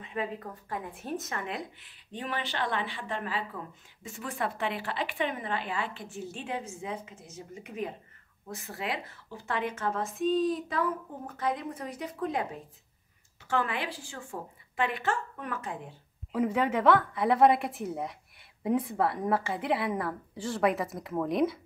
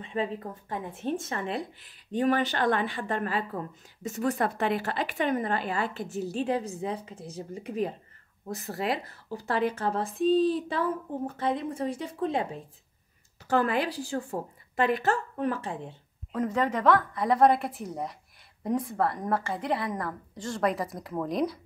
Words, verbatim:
مرحبا بكم في قناه هند شانيل. اليوم ان شاء الله نحضر معكم بسبوسه بطريقه اكثر من رائعه، كتجي لذيذه بزاف، كتعجب الكبير والصغير وبطريقه بسيطه ومقادير متواجده في كل بيت. بقاو معايا باش نشوفوا الطريقه والمقادير ونبداو دابا على بركه الله. بالنسبه للمقادير عندنا جوج بيضات مكمولين،